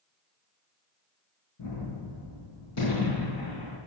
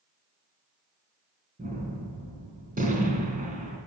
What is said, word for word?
(no speech)